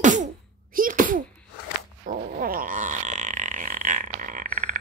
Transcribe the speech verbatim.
Poo. He poo.